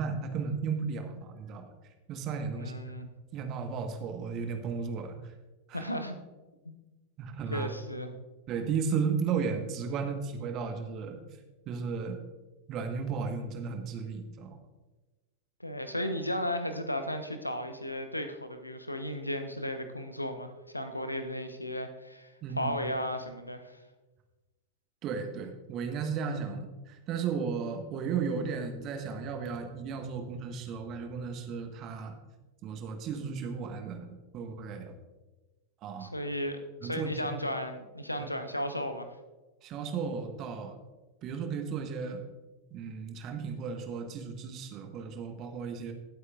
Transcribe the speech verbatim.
他根本用不了了，你知道吗？就算一点东西，嗯，一天到晚报错，我有点绷不住了，很拉。确实，对，第一次肉眼直观的体会到，就是就是软件不好用，真的很致命，你知道吗？对，所以你将来还是打算去找一些对口的，比如说硬件之类的工作嘛，像国内的那些华为嗯，啊什么的。对对，我应该是这样想的，但是我我又有点在想，要不要一定要做工程师？我感觉工程师他怎么说，技术是学不完的，会不会啊？所以，能做一些。所以你想转，你想转销售嘛？销售到，比如说可以做一些嗯产品，或者说技术支持，或者说包括一些